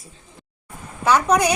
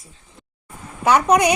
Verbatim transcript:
তারপরে